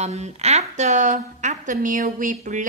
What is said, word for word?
Um, after after meal we blend